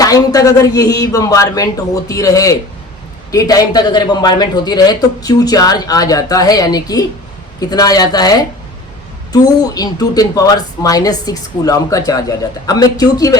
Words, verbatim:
Time तक अगर यही बम्बारमेंट होती रहे, टी टाइम तक अगर बम्बारमेंट होती रहे तो क्यू चार्ज आ जाता है, यानी कि कितना आ जाता है, two into ten power minus six coulomb का चार्ज आ जाता है। अब मैं क्यू की